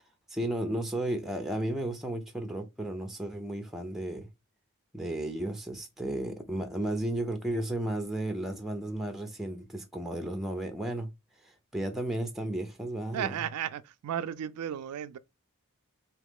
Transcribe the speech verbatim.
Sí, no, no soy, a, a mí me gusta mucho el rock, pero no soy muy fan de, de ellos. Este, ma- más bien yo creo que yo soy más de las bandas más recientes, como de los nove, bueno, pero ya también están viejas, ¿va? Ya. Más reciente de los noventa.